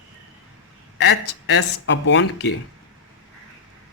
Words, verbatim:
H S upon के